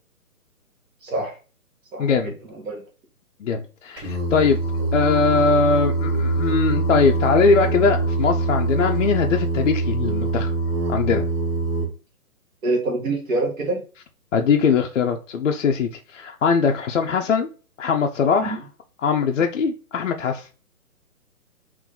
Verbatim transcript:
صح صح جامد جدا والله. جامد. طيب آه... م- م- طيب تعالى لي بقى كده، في مصر عندنا مين الهداف التاريخي للمنتخب عندنا؟ إيه، طب اديني اختيارات كده. هديك الاختيارات، بص يا سيدي. عندك حسام حسن، محمد صلاح، عمرو زكي، احمد حسن.